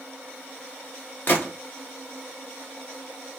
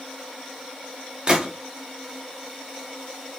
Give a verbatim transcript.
(no speech)